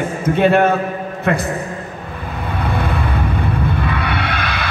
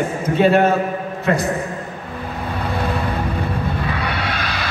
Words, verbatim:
Together, press.